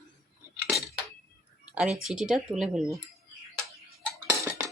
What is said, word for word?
আর এই চিটিটা তুলে ফেলবো।